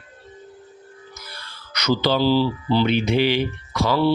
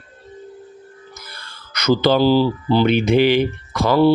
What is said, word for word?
সুতং মৃধে খং